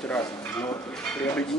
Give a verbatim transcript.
разные, но при объединении